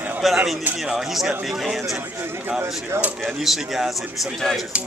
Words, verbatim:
But I mean, you know, he's got big hands and obviously worked out. And you see guys that sometimes